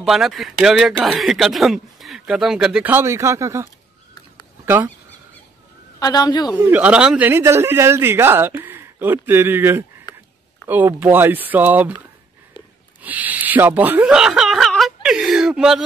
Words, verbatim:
बना ये ये खत्म खत्म कर दे। खा भाई खा खा खा खा आराम से आराम से नहीं जल्दी जल्दी खा। ओ तेरी के ओ भाई साहब शाबाश। मतलब